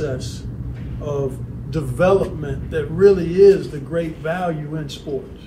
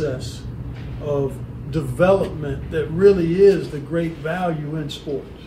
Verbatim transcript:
Of development that really is the great value in sports.